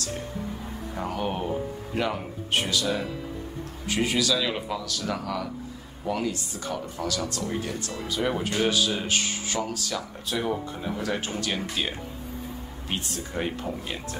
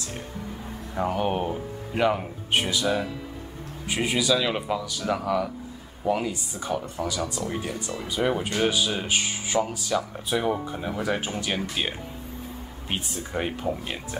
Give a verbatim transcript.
节，然后让学生循循善诱的方式，让他往你思考的方向走一点走一点。所以我觉得是双向的，最后可能会在中间点彼此可以碰面这样。